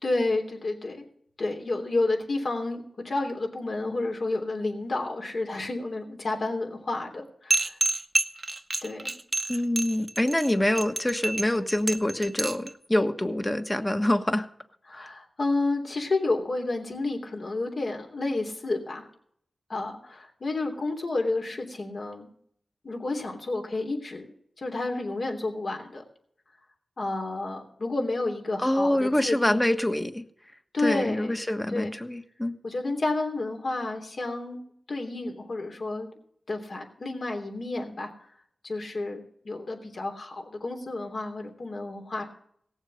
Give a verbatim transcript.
对对对对对，有的有的地方我知道有的部门或者说有的领导是他是有那种加班文化的。对。嗯，诶，那你没有就是没有经历过这种有毒的加班文化？嗯，其实有过一段经历，可能有点类似吧。啊，因为就是工作这个事情呢，如果想做可以一直就是它是永远做不完的。呃，如果没有一个好哦，的如果是完美界定主义，对，如果对，是完美对。主义，嗯。我觉得跟加班文化相对应，或者说的反另外一面吧，就是有的比较好的公司文化或者部门文化。